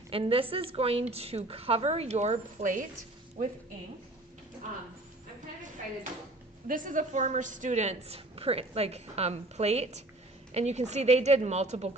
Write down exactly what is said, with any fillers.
And this is going to cover your plate with ink. Um, I'm kind of excited. This is a former student's like um, plate, and you can see they did multiple